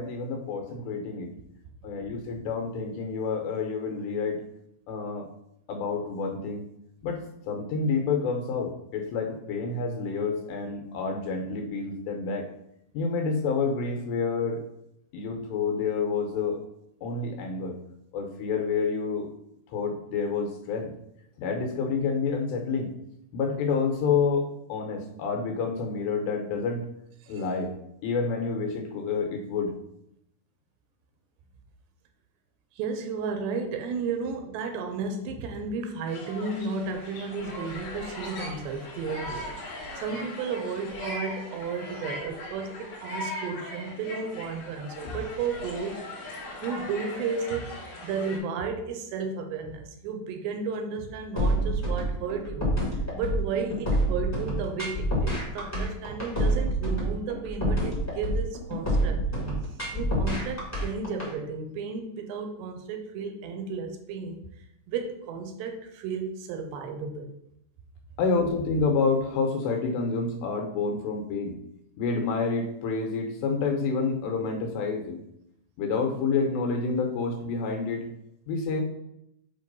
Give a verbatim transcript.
even the person creating it. Uh, you sit down thinking you are uh, you will rewrite uh, about one thing, but something deeper comes out. It's like pain has layers, and art gently peels them back. You may discover grief where you thought there was uh, only anger, or fear where you thought there was strength. That discovery can be unsettling, but it also honest. Art becomes a mirror that doesn't lie, even when you wish it could, uh, it would. Yes, you are right. And you know, that honesty can be frightening. Not everyone is willing to see themselves clearly. Some people avoid art altogether because it asks questions they don't want to answer. But for those who do face it, the reward is self awareness. You begin to understand not just what hurt you, but why it hurt you the way it did. The understanding doesn't remove the pain, but it gives its constant. And construct change everything. Pain without construct feel endless. Pain with construct feel survivable. I also think about how society consumes art born from pain. We admire it, praise it, sometimes even romanticize it. Without fully acknowledging the cost behind it, we say